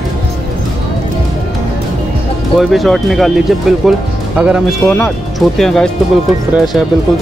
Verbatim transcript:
कोई भी शॉट निकाल लीजिए, बिल्कुल अगर हम इसको ना छूते हैं गाइस तो बिल्कुल फ्रेश है, बिल्कुल